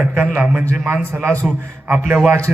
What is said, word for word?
घटकांना म्हणजे माणसाला असो आपल्या वाचन